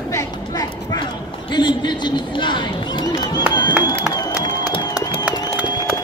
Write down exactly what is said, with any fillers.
Black, black, brown, and indigenous lives.